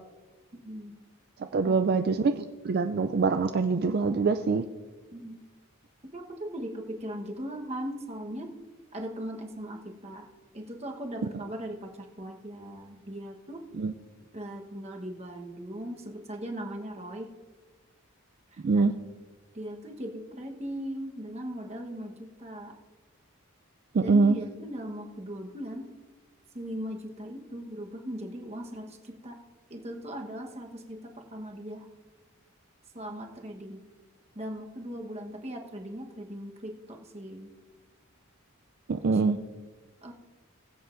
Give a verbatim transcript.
Mhm. Satu dua baju, sebenarnya tergantung barang apa yang dijual juga sih. Tapi aku tuh jadi kepikiran gitu lah kan, soalnya ada teman S M A kita. Itu tuh aku dapat kabar dari pacarku aja. Dia tuh Hmm. udah tinggal di Bandung, sebut saja namanya Roy. Nah, Hmm. dia tuh jadi trading dengan modal lima juta. Dan Mm-mm. dia tuh dalam waktu dua bulan, si lima juta itu berubah menjadi uang seratus juta. Itu tuh adalah seratus juta pertama dia selama trading dalam waktu dua bulan. Tapi ya tradingnya trading kripto sih. Mm-mm. Uh,